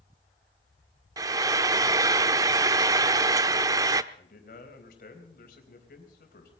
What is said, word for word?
I did not understand their significance at first.